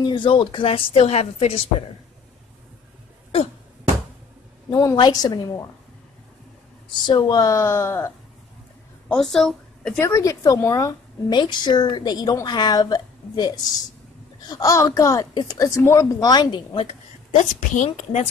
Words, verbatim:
years old because I still have a fidget spinner. Ugh. No one likes them anymore. So, uh, also, if you ever get Filmora, make sure that you don't have this. Oh god, it's it's more blinding. Like, that's pink and that's